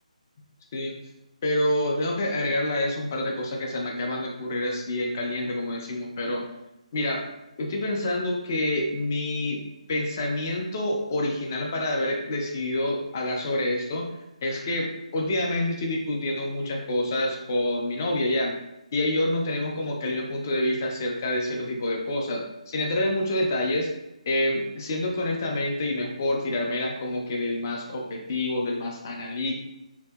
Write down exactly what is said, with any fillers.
Sí, pero tengo que agregarle a eso un par de cosas que se me acaban de ocurrir así en caliente, como decimos. Pero mira, estoy pensando que mi pensamiento original para haber decidido hablar sobre esto es que últimamente estoy discutiendo muchas cosas con mi novia ya, y ellos no tenemos como que el mismo punto de vista acerca de cierto tipo de cosas. Sin entrar en muchos detalles, eh, siento que honestamente, y no es por tirármela como que del más objetivo, del más analítico,